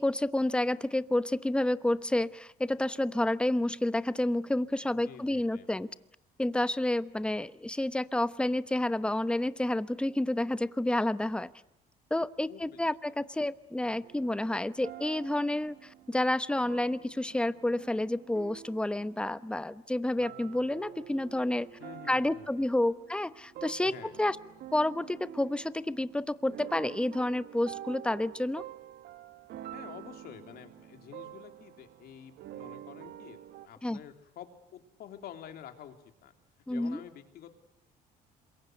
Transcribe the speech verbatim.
করছে, কোন জায়গা থেকে করছে, কিভাবে করছে এটা তো আসলে ধরাটাই মুশকিল। দেখা যায় মুখে, মুখে সবাই জি, খুবই জি, জি। ইনোসেন্ট। কিন্তু আসলে মানে সেই যে একটা অফলাইন এর চেহারা বা অনলাইন এর চেহারা দুটোই কিন্তু দেখা যায় খুবই আলাদা হয়। তো খুব এক্ষেত্রে বেশি। আপনার কাছে অ্যা কি মনে হয় যে এই ধরনের যারা আসলে অনলাইনে কিছু শেয়ার করে ফেলে যে পোস্ট বলেন বা, বা যেভাবে আপনি বললেন না বিভিন্ন ধরনের হুম, হুম, কার্ডের হুম। ছবি হোক, হ্যাঁ? তো সেই হ্যাঁ। ক্ষেত্রে আসলে পরবর্তীতে ভবিষ্যতে কি বিব্রত করতে পারে এই ধরনের পোস্ট গুলো তাদের জন্য? হ্যাঁ, অবশ্যই। মানে এ জিনিসগুলা কি যে এই মনে করেন কি হ্যাঁ। আপনার সব তথ্য হয়তো অনলাইনে রাখা উচিত না। হু, যেমন হু। আমি ব্যক্তিগত